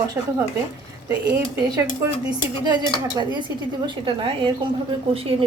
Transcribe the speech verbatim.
বসাতে হবে। তো এই প্রেশার কুকারে দিছি বিধায় যে ঢাকনা দিয়ে সিটি দিব সেটা না, এরকমভাবে কষিয়ে